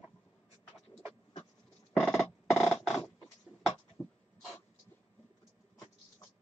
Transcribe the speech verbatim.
(no speech)